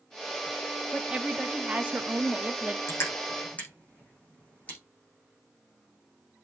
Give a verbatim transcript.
But everybody has their own way of living.